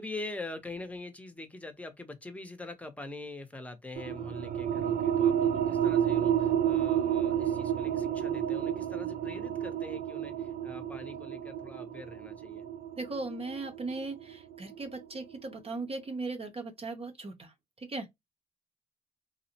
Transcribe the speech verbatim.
भी ये अ, कहीं न कहीं ये चीज़ देखी जाती है, आपके बच्चे भी इसी तरह का पानी फैलाते हैं मोहल्ले के, घरों के, तो आप उनको किस तरह से यू नो अ अ, इस चीज़ को लेके शिक्षा देते हैं? उन्हें किस तरह से प्रेरित करते हैं कि उन्हें अ, पानी को लेकर थोड़ा अवेयर रहना चाहिए? देखो, मैं अपने घर के बच्चे की तो बताऊँ क्या कि मेरे घर का बच्चा है बहुत छोटा, ठीक है?